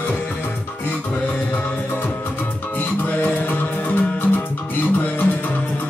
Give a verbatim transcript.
igwe, igwe, igwe.